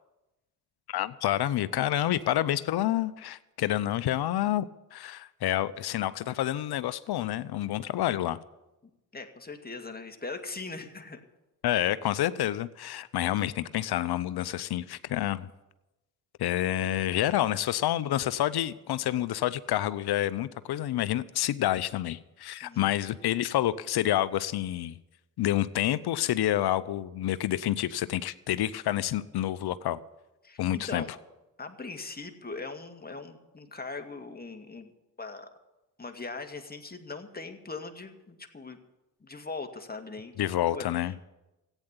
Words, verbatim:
Ah, claro, amigo. Caramba, e parabéns pela. Querendo ou não, já é, uma... é o- sinal que você tá fazendo um negócio bom, né? Um bom trabalho lá. É, com certeza, né? Espero que sim, né? É, com certeza. Mas realmente tem que pensar numa mudança assim, fica é, geral, né? Se for só uma mudança só de. Quando você muda só de cargo já é muita coisa, imagina cidade também. Uhum. Mas ele falou que seria algo assim, de um tempo, ou seria algo meio que definitivo. Você tem que, teria que ficar nesse novo local por muito tempo. Então, a princípio, é um, é um, um cargo, um- um- uma, uma viagem assim que não tem plano de, tipo, de volta, sabe? Nem De volta, procura. né?